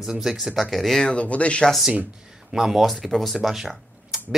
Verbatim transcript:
não sei o que você está querendo, vou deixar sim uma amostra aqui para você baixar.